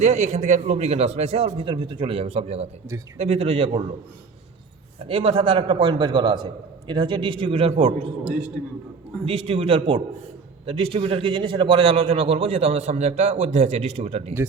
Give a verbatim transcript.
দিয়ে এখান থেকে লুব্রিকেন্ট আসলে এসে আর ভিতর ভিতর চলে যাবে সব জায়গাতে, ভিতরে যা পড়লো। এই মাথাতে আর একটা পয়েন্ট বের করা আছে, এটা হচ্ছে ডিস্ট্রিবিউটার পোর্ট। ডিস্ট্রিবিউটার পোর্ট, তো ডিস্ট্রিবিউটার কি জিনিস সেটা পরে আলোচনা করবো, যেহেতু আমাদের সামনে একটা অধ্যায় আছে ডিস্ট্রিবিউটার নিয়ে।